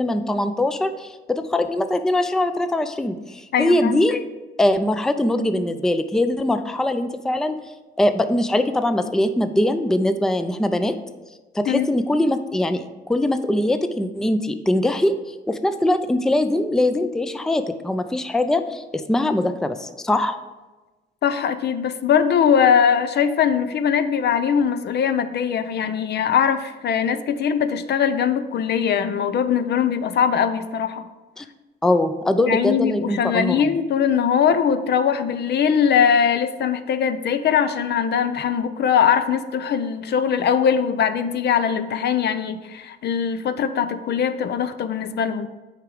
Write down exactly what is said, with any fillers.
من تمنتاشر بتتخرج مثلا اتنين وعشرين ولا تلاتة وعشرين. ايوه هي دي فاهمك. آه، مرحله النضج بالنسبه لك، هي دي المرحله اللي انت فعلا آه، ب- مش عليكي طبعا مسؤوليات ماديا بالنسبه ان احنا بنات، فتحسي ان كل مس... يعني كل مسؤولياتك ان انت تنجحي، وفي نفس الوقت انت لازم لازم تعيشي حياتك، هو ما فيش حاجه اسمها مذاكره بس، صح؟ صح اكيد، بس برضو آه، شايفة ان في بنات بيبقى عليهم مسؤولية مادية، يعني اعرف آه، ناس كتير بتشتغل جنب الكلية، الموضوع بالنسبة لهم بيبقى صعب قوي الصراحة. اه دول يعني بجد الله بيبقوا يكون في عونهم. شغالين طول النهار وتروح بالليل آه، لسه محتاجة تذاكر عشان عندها امتحان بكرة. أعرف ناس تروح الشغل الأول وبعدين تيجي على الامتحان، يعني الفترة بتاعت الكلية بتبقى ضغطة بالنسبة لهم.